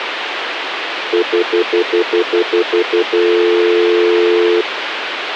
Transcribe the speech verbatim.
(no speech)